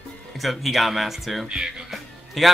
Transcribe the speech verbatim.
Except he got a mask too. Yeah, go ahead.